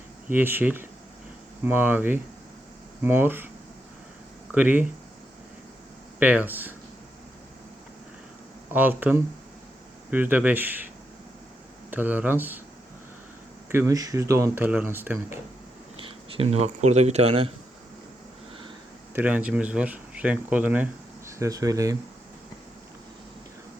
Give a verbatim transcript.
yeşil, mavi, mor, gri, beyaz. Altın yüzde beş tolerans, gümüş yüzde on tolerans demek. Şimdi bak, burada bir tane direncimiz var. Renk kodunu size söyleyeyim.